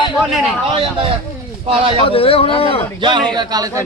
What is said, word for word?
ਉਹ ਨਹੀਂ ਨਹੀਂ ਕਾਲਾ ਜਾ ਦੇ ਹੁਣ ਜਾ ਹੋ ਗਿਆ ਕਾਲੇ